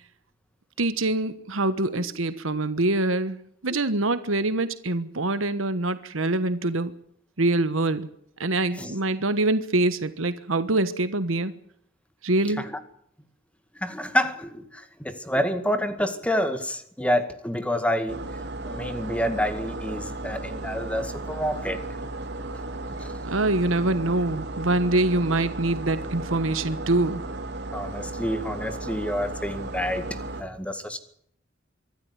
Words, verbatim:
teaching how to escape from a bear, which is not very much important or not relevant to the real world. And I might not even face it. Like how to escape a bear? Really? It's very important to skills yet because I mean beer daily is uh, in uh, the supermarket. Ah, you never know. One day you might need that information too. Honestly, honestly, you are saying right. Uh, the sus-